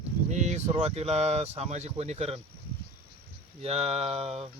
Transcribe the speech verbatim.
मी सुरुवातीला सामाजिक वनीकरण या